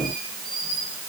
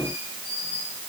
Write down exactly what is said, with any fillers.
(no speech)